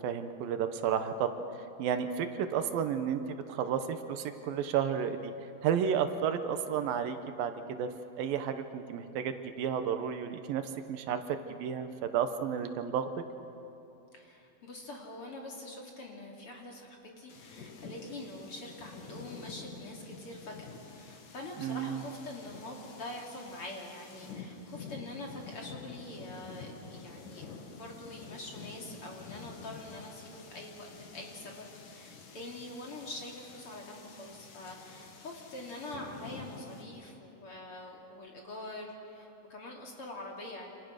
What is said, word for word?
فاهم كل ده بصراحة. طب يعني فكرة أصلًا إن أنتِ بتخلّصي فلوسِك كل شهر دي، هل هي أثّرت أصلًا عليكِ بعد كده في أي حاجة كنتِ محتاجة تجيبيها ضروري ولقيتِ نفسِك مش عارفة تجيبيها، فده أصلًا اللي كان ضاغطِك؟ بُص، هو أنا بس شُفت إن في واحدة صاحبتي قالت لي إنه شركة عندهم مشّت ناس كتير فجأة، فأنا بصراحة إمم، خُفت إن الموقف ده يحصل معايا، يعني خُفت إن أنا فجأة شغلي آآ يعني برضه يمشّوا ناس أو إن أنا أضطر إن أنا أسيبه في أي وقت لأي سبب تاني وأنا مش شايلة فلوس على جنب خالص، فخُفت إن أنا عليّا مصاريف و والإيجار وكمان قسط العربية.